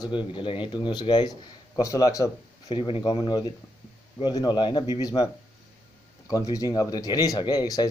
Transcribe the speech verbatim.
आजको भिडियोलाई यही टुङ्ग्याउँछु गाइज। कस्तो लाग्छ फेरि पनि कमेन्ट गरिदिनु गरिदिनु होला हैन। बिबिजमा कन्फ्युजिङ अब त्यो धेरै छ क्या एक्सर्साइज